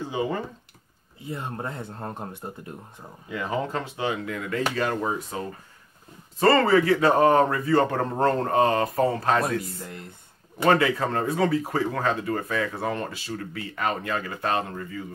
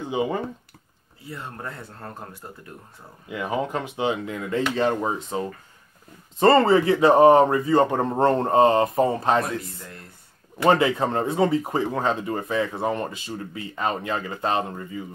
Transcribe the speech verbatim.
ago, when? Yeah, but I had some homecoming stuff to do. So yeah, homecoming stuff, and then the day you gotta work. So soon we'll get the uh, review up of the maroon uh, foam posits. One of these days. One day coming up. It's gonna be quick. We won't have to do it fast because I don't want the shoe to be out and y'all get a thousand reviews.